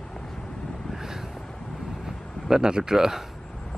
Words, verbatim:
rất là rực rỡ.